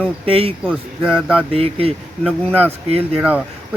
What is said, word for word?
ਉੱਤੇ ਹੀ ਕੁਛ ਦਾ ਦੇ ਕੇ ਨਗੂਣਾ ਸਕੇਲ ਜਿਹੜਾ